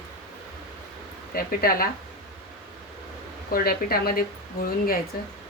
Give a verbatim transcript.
त्या पिठाला कोरड्या पिठामध्ये घोळून घ्यायचं.